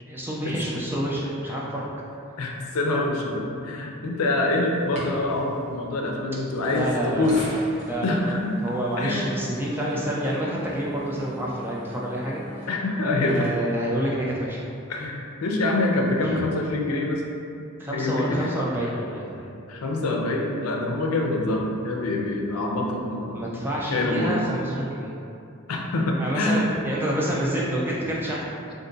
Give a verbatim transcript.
الصوت بيحس مش بالسهوله، مش عارف افرج. بس انا مش هقول لك. انت انهي برضه اقع في موضوع الافلام ده، بتبقى لا عايز لا لا لا تبص. لا لا لا هو معلش السي في بتاعي ساب، يعني الواد حتى جاي برضه ساب معفن عادي بيتفرج على اي حاجه. ايوه. آه هيقول لك ان هي كانت وحشه. مش يا عم، هي كانت بكام؟ ب خمسة وعشرين جنيه بس. خمسة و... خمسة وأربعين والله. خمسة وأربعين؟ لا ده هو كده بيهزروا كده، بي- بيعبطوا ما ادفعش الكام فيها وخلاص. خمسمية جنيه. يعني مثلا، يعني انت مثلا نزلت لو جبت كارت شحن